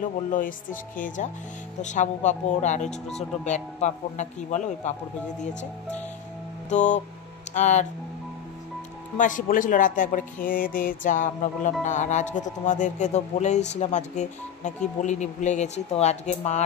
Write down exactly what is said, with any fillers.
বললো এসছিস খেয়ে যা। তো সাবু পাঁপড় আর ওই ছোটো ছোটো ব্যাট পাঁপড় না কী বলো, ওই পাঁপড় ভেজে দিয়েছে। তো আর মাসি বলেছিল রাতে একবারে খেয়ে দে যা, আমরা বললাম না। আর আজকে তো তোমাদেরকে তো বলেছিলাম, আজকে নাকি বলিনি, ভুলে গেছি। তো আজকে মা